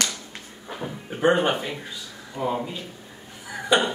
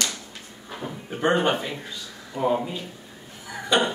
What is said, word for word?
It burns my fingers. Oh, me.